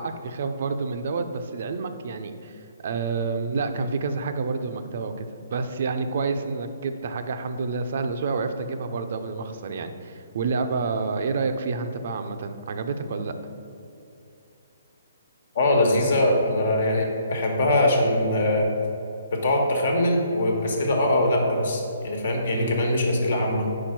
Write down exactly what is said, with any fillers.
حقك تخاف برضو من دوت، بس لعلمك يعني آم، لا كان في كذا حاجة برضو مكتبة وكده، بس يعني كويس انك جبت حاجة الحمد لله سهلة شوية وعرفت اجيبها برضو قبل ما اخسر يعني. واللعبة ايه رأيك فيها انت بقى عامة، عجبتك ولا لا؟ اه لذيذة. أنا يعني بحبها عشان آه، بتقعد تخمن وبأسئلة اه أو لأ، بس يعني فاهم، يعني كمان مش أسئلة عامة.